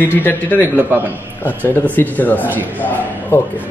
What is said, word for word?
Seat heater টিটার এগুলো পাবেন। আচ্ছা, এটা তো সিট হিটার আছে। জি, ওকে।